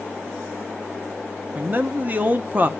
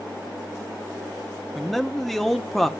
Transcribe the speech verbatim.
Remember the old prop